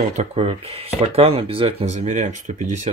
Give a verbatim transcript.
Вот такой вот стакан. Обязательно замеряем сто пятьдесят